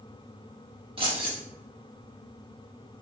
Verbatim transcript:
(no speech)